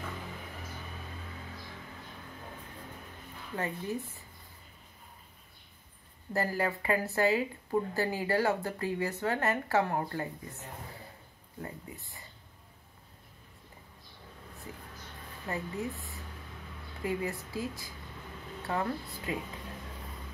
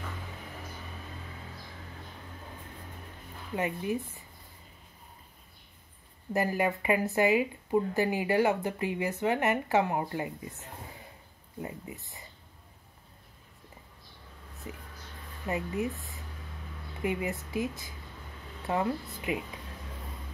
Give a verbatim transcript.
like this. Then left hand side, put the needle of the previous one and come out like this, like this. See, like this, previous stitch, come straight.